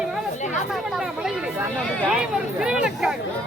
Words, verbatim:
ஒரு திருவிழக்காக